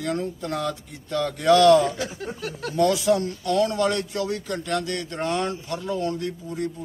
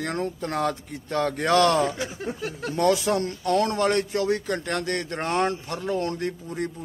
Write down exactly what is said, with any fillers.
ਨੂੰ ਤੈਨਾਤ ਕੀਤਾ ਗਿਆ। ਮੌਸਮ ਆਉਣ ਵਾਲੇ ਚੌਵੀ ਘੰਟਿਆਂ ਦੇ ਦੌਰਾਨ ਫਰਲੋ ਹੋਣ ਦੀ ਪੂਰੀ